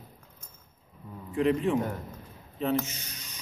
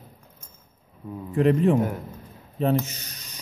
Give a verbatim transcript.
Hmm. Görebiliyor mu? Evet. Yani